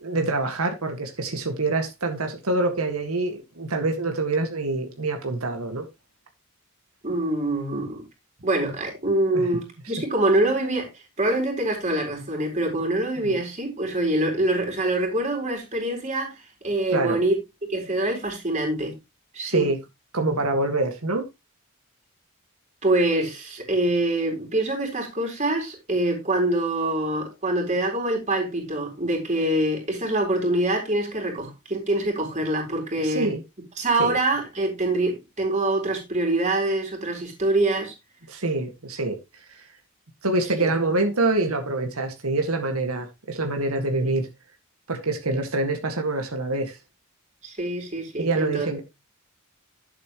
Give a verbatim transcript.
de trabajar, porque es que si supieras tantas, todo lo que hay allí, tal vez no te hubieras ni, ni apuntado, ¿no? Mm, bueno, mm, es que como no lo vivía, probablemente tengas toda la razón, ¿eh? Pero como no lo vivía así, pues oye, lo, lo, o sea, lo recuerdo como una experiencia eh, Claro, bonita, enriquecedora y fascinante. Sí. sí, como para volver, ¿no? Pues eh, pienso que estas cosas, eh, cuando, cuando te da como el pálpito de que esta es la oportunidad, tienes que reco- que tienes que cogerla, porque Sí, quizás sí. ahora eh, tendrí- tengo otras prioridades, otras historias. Sí, sí. Tuviste que ir al Sí, momento y lo aprovechaste, y es la manera, es la manera de vivir, porque es que los trenes pasan una sola vez. Sí, sí, Y sí, ya lo entonces, dije,